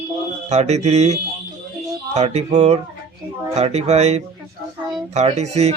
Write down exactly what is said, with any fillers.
thirty three thirty four thirty five thirty six